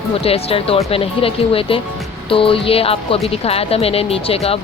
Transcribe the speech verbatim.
वो टेस्टर तोड़ पे नहीं रखे हुए थे, तो ये आपको अभी दिखाया था मैंने नीचे का